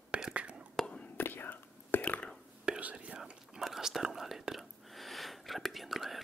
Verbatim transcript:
per, pondría perro, pero sería malgastar una letra. Repitiendo la R,